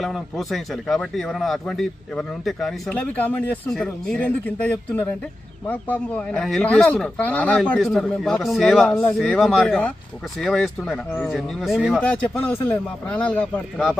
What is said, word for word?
మనం ప్రోత్సహించాలి. కాబట్టి ఎవరైనా అటువంటి ఎవరైనా ఉంటే కనీసం కామెంట్ చేస్తుంటారు, మీరు ఎందుకు ఇంత చెప్తున్నారంటే మాకు పాపం హెల్ప్ చేస్తున్నారు, సేవ సేవ మార్గం ఒక సేవ చేస్తున్నాయి. చెప్పనవసరం లేదు, మా ప్రాణాలు కాపాడుతున్నారు.